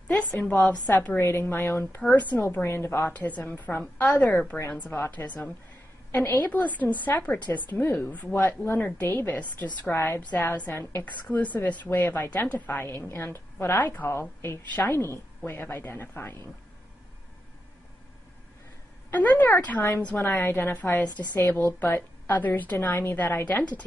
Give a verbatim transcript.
This involves separating my own personal brand of autism from other brands of autism, an ableist and separatist move, what Leonard Davis describes as an exclusivist way of identifying, and what I call a shiny way of identifying. And then there are times when I identify as disabled, but others deny me that identity.